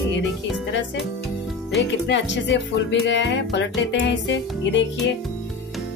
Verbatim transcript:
ये देखिए इस तरह से। तो ये कितने अच्छे से फूल भी गया है। पलट लेते हैं इसे। ये देखिए